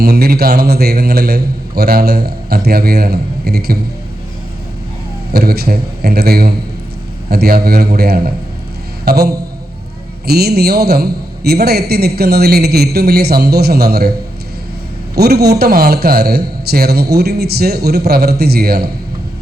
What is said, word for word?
മുന്നിൽ കാണുന്ന ദൈവങ്ങളിൽ ഒരാൾ അധ്യാപികയാണ്. എനിക്കും ഒരുപക്ഷെ എൻ്റെ ദൈവം അധ്യാപികർ കൂടെയാണ്. അപ്പം ഈ നിയോഗം ഇവിടെ എത്തി നിൽക്കുന്നതിൽ എനിക്ക് ഏറ്റവും വലിയ സന്തോഷം എന്താണെന്നറിയോ? ഒരു കൂട്ടം ആൾക്കാർ ചേർന്ന് ഒരുമിച്ച് ഒരു പ്രവൃത്തി ചെയ്യുകയാണ്.